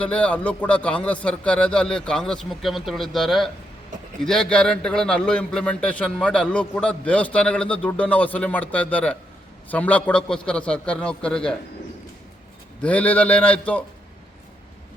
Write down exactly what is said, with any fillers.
ಅಲ್ಲೂ ಕೂಡ ಕಾಂಗ್ರೆಸ್ ಸರ್ಕಾರ ಇದೆ, ಅಲ್ಲಿ ಕಾಂಗ್ರೆಸ್ ಮುಖ್ಯಮಂತ್ರಿಗಳಿದ್ದಾರೆ. ಇದೇ ಗ್ಯಾರಂಟಿಗಳನ್ನು ಅಲ್ಲೂ ಇಂಪ್ಲಿಮೆಂಟೇಷನ್ ಮಾಡಿ ಅಲ್ಲೂ ಕೂಡ ದೇವಸ್ಥಾನಗಳಿಂದ ದುಡ್ಡನ್ನು ವಸೂಲಿ ಮಾಡ್ತಾ ಇದ್ದಾರೆ ಸಂಬಳ ಕೊಡೋಕ್ಕೋಸ್ಕರ ಸರ್ಕಾರಿ ನೌಕರರಿಗೆ. ದೆಹಲಿಯಲ್ಲಿ ಏನಾಯಿತು?